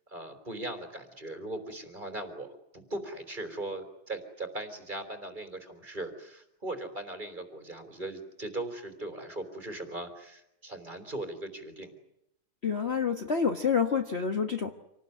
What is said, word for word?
呃，不一样的感觉。如果不行的话，那我不不排斥说再再搬一次家，搬到另一个城市，或者搬到另一个国家。我觉得这都是对我来说不是什么很难做的一个决定。原来如此，但有些人会觉得说这种